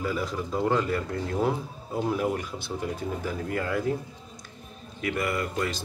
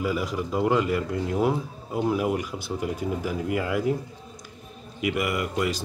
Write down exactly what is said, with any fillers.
لاخر الدورة اللي هي أربعين يوم، او من اول خمسة وتلاتين نبدأ نبيع عادي، يبقى كويس.